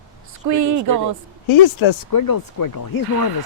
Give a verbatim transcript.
Squiggles. He's the squiggle squiggle. He's more of a